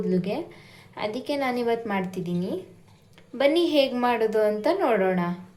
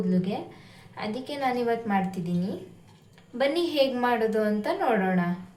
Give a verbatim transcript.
ಕೂದಲಿಗೆ. ಅದಕ್ಕೆ ನಾನು ಇವತ್ತು ಮಾಡ್ತಿದ್ದೀನಿ. ಬನ್ನಿ ಹೇಗೆ ಮಾಡೋದು ಅಂತ ನೋಡೋಣ.